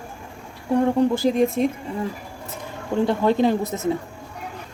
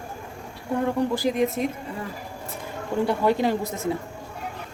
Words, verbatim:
কোনো রকম বসিয়ে দিয়েছি, পুডিংটা হয় কিনা আমি বুঝতেছি না।